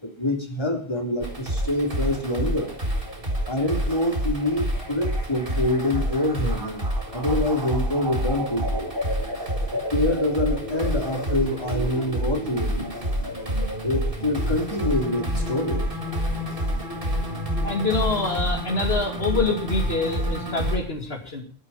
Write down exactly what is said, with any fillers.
which help them like to stay fresh longer. Iron clothes need correct for folding or hanging, otherwise they will return quickly. Tear doesn't end after you ironing or cleaning. It will continue with storage. And you know, uh, another overlooked detail is fabric instruction.